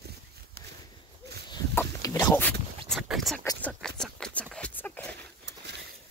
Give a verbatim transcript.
Komm, geh wieder rauf. Zack, zack, zack, zack, zack, zack.